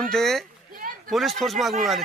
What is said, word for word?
ते police force मागून आले.